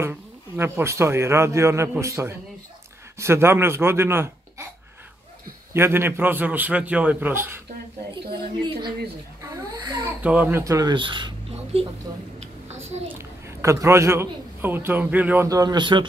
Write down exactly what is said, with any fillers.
ne postoji, radio ne postoji. sedamnaest godina, jedini prozor u svetu je ovaj prozor. To vam je televizor. To vam je televizor. Kad prođu automobili, onda vam je svetlo.